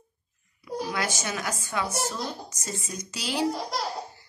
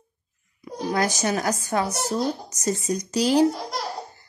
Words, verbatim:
عشان اسفع الصوت سلسلتين